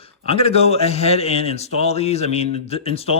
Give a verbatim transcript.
I'm going to go ahead and install these. I mean, the, install